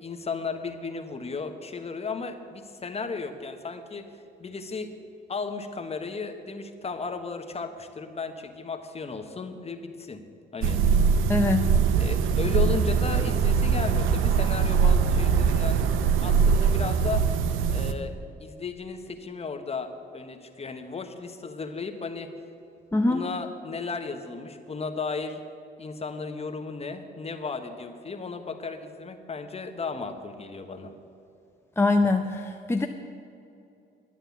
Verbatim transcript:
insanlar birbirini vuruyor, bir şeyler oluyor ama bir senaryo yok yani. Sanki birisi almış kamerayı, demiş ki tamam arabaları çarpıştırıp ben çekeyim, aksiyon olsun ve bitsin. Hani evet. E, öyle olunca da izleyesi gelmiyor. Tabii senaryo bazı şeylerinden aslında biraz da e, izleyicinin seçimi orada öne çıkıyor. Hani watch list hazırlayıp hani hı hı. buna neler yazılmış, buna dair insanların yorumu ne, ne vaat ediyor film, ona bakarak izlemek bence daha makul geliyor bana. Aynen. Bir de